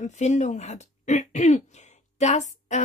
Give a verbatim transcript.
Empfindung hat. Das